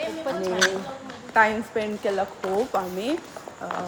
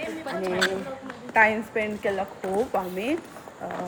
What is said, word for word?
आणि time spend केला खूप आम्ही.